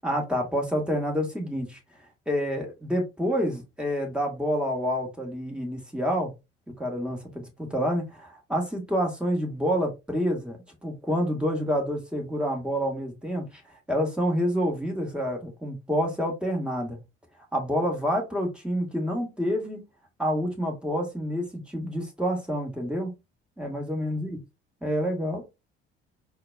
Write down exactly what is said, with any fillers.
Ah, tá. A posse alternada é o seguinte: é, depois é, da bola ao alto ali inicial, que o cara lança para disputa lá, né? As situações de bola presa, tipo quando dois jogadores seguram a bola ao mesmo tempo, elas são resolvidas, cara, com posse alternada. A bola vai para o time que não teve a última posse nesse tipo de situação, entendeu? É mais ou menos isso. É legal.